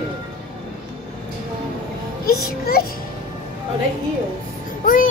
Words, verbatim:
It's good. Oh, they heels.